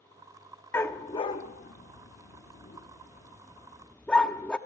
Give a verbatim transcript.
(no speech)